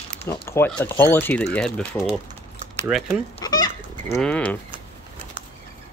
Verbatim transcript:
Not quite the quality that you had before, you reckon? Mm.